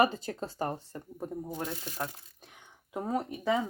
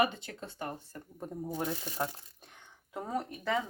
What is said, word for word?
осадочок остався, будемо говорити так. Тому йдемо